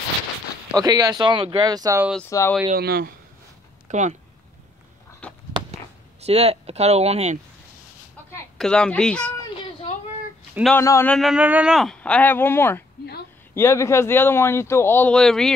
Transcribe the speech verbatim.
Okay, guys, so I'm gonna grab it so that way you'll know. Come on. See that? I caught it with one hand. Okay. Cause I'm that beast. Challenge is over. No, no, no, no, no, no, no. I have one more. No. Yeah, because the other one you threw all the way over here.